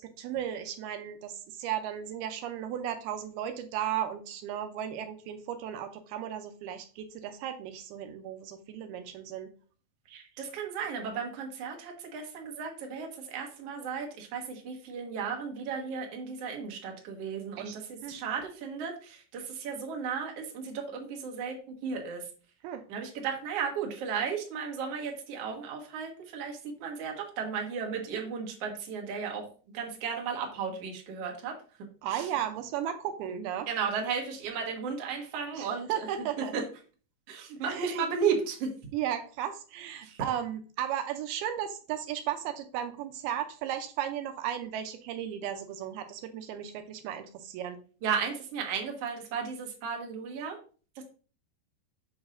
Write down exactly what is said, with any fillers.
Getümmel, ich meine, das ist ja, dann sind ja schon hunderttausend Leute da und ne, wollen irgendwie ein Foto, ein Autogramm oder so. Vielleicht geht sie deshalb nicht so hin, wo so viele Menschen sind. Das kann sein, aber beim Konzert hat sie gestern gesagt, sie wäre jetzt das erste Mal seit, ich weiß nicht wie vielen Jahren, wieder hier in dieser Innenstadt gewesen. Und Echt? dass sie es schade findet, dass es ja so nah ist und sie doch irgendwie so selten hier ist. Hm. Dann habe ich gedacht, naja gut, vielleicht mal im Sommer jetzt die Augen aufhalten, vielleicht sieht man sie ja doch dann mal hier mit ihrem Hund spazieren, der ja auch ganz gerne mal abhaut, wie ich gehört habe. Ah ja, muss man mal gucken, ne? Genau, dann helfe ich ihr mal den Hund einfangen und mach mich mal beliebt. Ja, krass. Ähm, aber also schön, dass, dass ihr Spaß hattet beim Konzert. Vielleicht fallen dir noch ein, welche Kelly-Lieder sie gesungen hat. Das würde mich nämlich wirklich mal interessieren. Ja, eins ist mir eingefallen, das war dieses Halleluja. Das